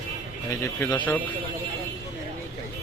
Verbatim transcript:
এই যে প্রিয় দর্শক